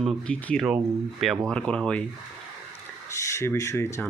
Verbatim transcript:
কি কি রং ব্যবহার করা হয় সে বিষয়ে জান।